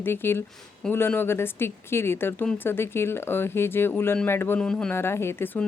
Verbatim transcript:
देखील उलन वगैरे स्टिक केली तर तुमचं देखील हे जे उलन मॅट बनवून होणार आहे ते सुंदर